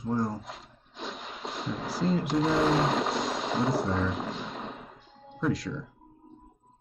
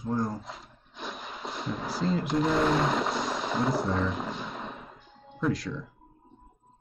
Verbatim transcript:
Well, haven't seen it today, but it's there. Pretty sure.